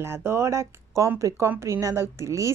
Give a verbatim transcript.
que compre y compre y nada utiliza.